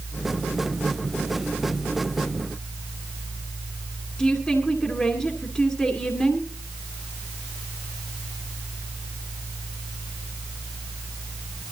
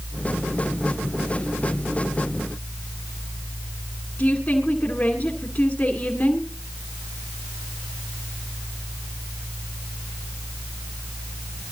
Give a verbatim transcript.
Do you think we could arrange it for Tuesday evening?